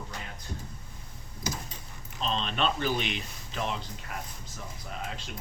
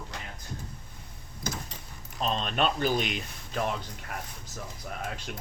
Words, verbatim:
rant on not really dogs and cats themselves. I actually